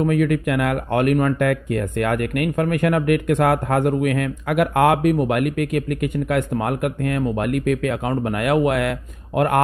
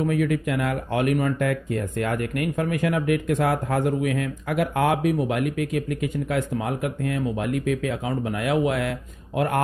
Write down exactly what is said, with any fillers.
तो मैं YouTube channel all in one take के से आज एक नई इन्फॉर्मेशन अपडेट के साथ हाजिर हुए हैं। अगर आप भी मोबाइल पे की एप्लीकेशन का इस्तेमाल करते हैं, मोबाइल पे पे अकाउंट बनाया हुआ है और आप